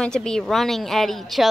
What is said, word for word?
going to be running at each other.